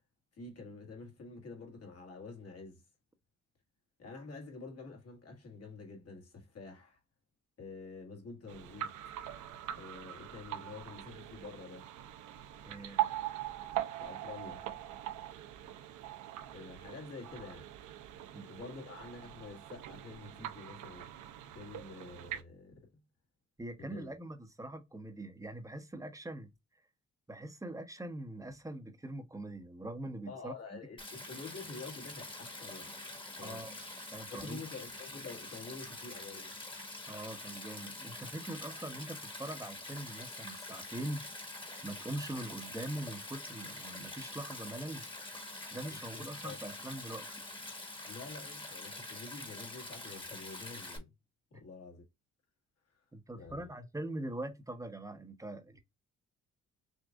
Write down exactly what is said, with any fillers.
في كان بيتعمل فيلم كده برضو كان على وزن عز. يعني احمد عز كان برضو بيعمل افلام اكشن جامده جدا، السفاح، آه مسجون ترانزيت، آه ايه تاني اللي هو كان مسافر فيه بره ده، آه عبد الله، آه حاجات زي كده يعني. وبرضه كان عندك احمد السقا فيلم تيتو مثلا، فيلم آه هي ايه كان تاني. الأجمد الصراحة الكوميديا، يعني بحس الأكشن بحس الأكشن أسهل بكتير من الكوميديا رغم إن اه بيتصرف اه عليه. لا، الكوميديا في الوقت ده كانت احسن حاجه. كانت رهيبة. الفيلم كان انتاجه لو كان فيه برضه. اه كان جامد. انت فكرة اصلا ان انت بتتفرج على الفيلم مثلا ساعتين ما تقومش من قدامه من كتر ما فيش لحظة ملل، ده مش موجود اصلا في افلام دلوقتي. لا لا انسى يا باشا، الكوميديا زمان دي بتاعت الكوميديا، والله العظيم. انت بتتفرج يعني على الفيلم دلوقتي، طب يا جماعة انت